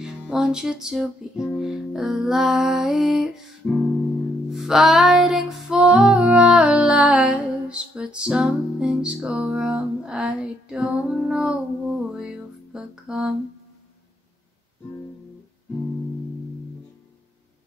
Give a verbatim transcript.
Want you to be alive, fighting for our lives, but some things go wrong. I don't know who you've become.